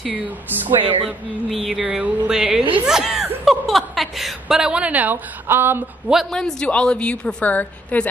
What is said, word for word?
two square millimeter lens. But I want to know, um, what lens do all of you prefer? There's